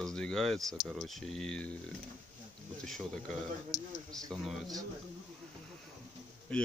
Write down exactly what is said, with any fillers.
Раздвигается, короче, и вот еще такая становится.